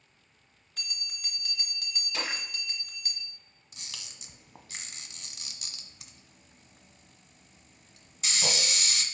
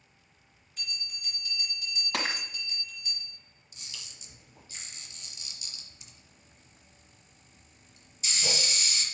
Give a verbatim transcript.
(no speech)